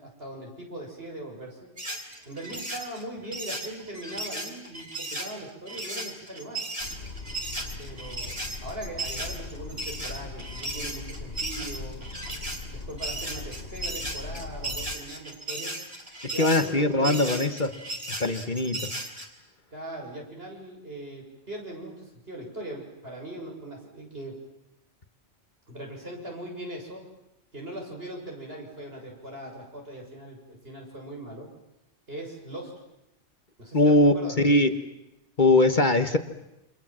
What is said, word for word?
hasta donde el tipo decide devolverse. En realidad estaba muy bien y la serie terminaba ahí y completaba la historia y no era necesario más. Pero ahora que agregaron la segunda temporada, que no tiene mucho sentido, después para hacer una tercera temporada, para poder terminar la historia. Es que van a seguir robando con eso hasta el infinito. Claro, y al final eh, pierde mucho sentido la historia. Para mí, una, una serie que representa muy bien eso, que no la supieron terminar y fue una temporada tras otra y al final, el final fue muy malo, es Lost. No sé si uh, sí, uh, esa, esa